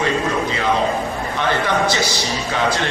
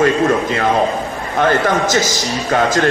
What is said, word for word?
会久就惊吼，啊会当即时甲即个